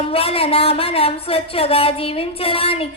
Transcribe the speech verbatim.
వలన మనం స్వచ్ఛగా జీవించడానికి